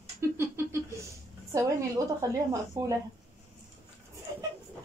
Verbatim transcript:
ثواني الأوضة خليها مقفولة.